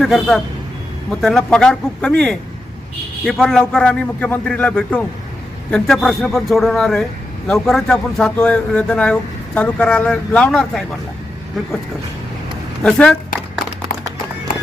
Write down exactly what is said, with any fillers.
करतात, मग त्यांना पगार खूप कमी आहे. ते पण लवकर आम्ही मुख्यमंत्रीला भेटून त्यांचे प्रश्न पण सोडवणार आहे. लवकरच आपण सातवा वेतन आयोग चालू करायला लावणार साहेबांना रिक्वेस्ट करतो. तसेच